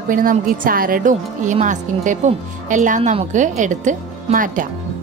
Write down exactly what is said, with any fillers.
പിന്നെ നമുക്ക് ഈ ചരടും ഈ മാസ്കിംഗ് ടേപ്പും എല്ലാം നമുക്ക് എടുത്ത് മാറ്റാം.